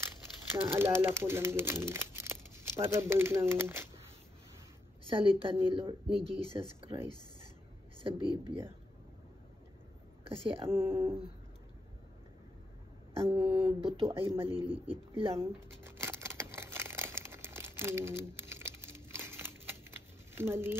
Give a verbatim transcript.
Naalala ko lang yung ano, parable ng salita ni Lord, ni Jesus Christ sa Biblia. Kasi ang ang buto ay maliliit lang. Ayan. Mali